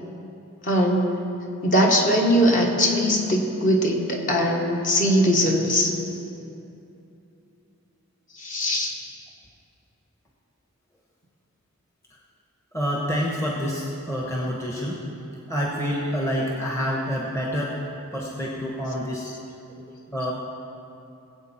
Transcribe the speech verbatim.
And that's when you actually stick with it and see results. Uh, thanks for this uh, conversation. I feel uh, like I have a better perspective on this uh,